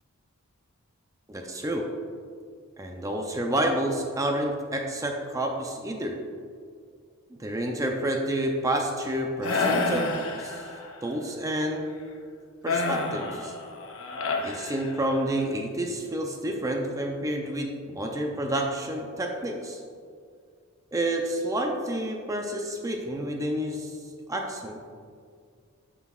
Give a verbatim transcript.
That's true. And those survivals aren't exact copies either. They reinterpret the past through perspectives, tools, and perspectives. A scene from the eighties feels different compared with modern production techniques. It's like the person speaking with a new s- accent.